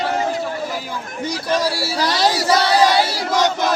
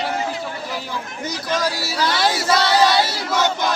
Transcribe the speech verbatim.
Ni Kori Rai Jai